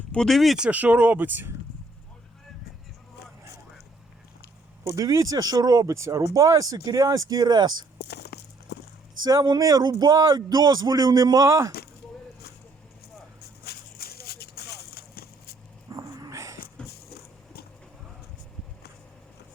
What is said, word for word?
Подивіться, що робиться. Подивіться, що робиться. Рубає Сокирянський РЕС. Це вони рубають, дозволів нема.